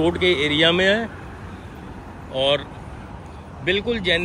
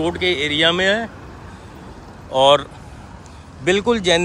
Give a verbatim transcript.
road के area में है और बिल्कुल जैन